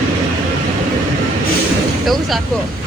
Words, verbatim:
Daus ako.